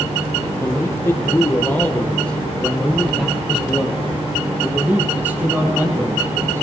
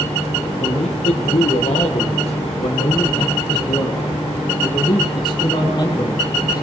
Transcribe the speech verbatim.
For we could do all these when we have His blood, and we rest in our unbelief.